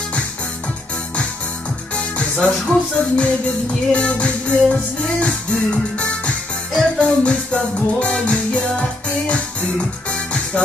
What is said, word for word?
Зажгутся в небе, в небе две звезды. Это мы с тобою, я и ты.